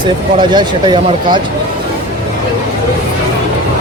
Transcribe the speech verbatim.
Save করা যায় সেটাই আমার কাজ।